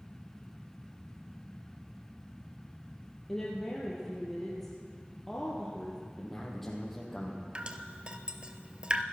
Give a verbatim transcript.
In a very few minutes, all the hunters and now the jungles are gone.